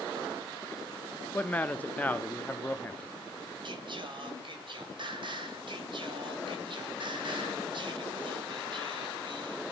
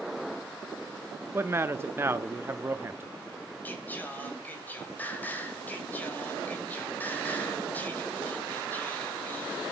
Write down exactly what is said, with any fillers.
What matters it now that you have Roehampton?